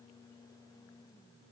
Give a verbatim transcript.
(no speech)